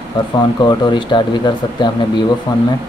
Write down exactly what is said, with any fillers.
और फ़ोन को auto restart भी कर सकते हैं अपने वीवो फ़ोन में।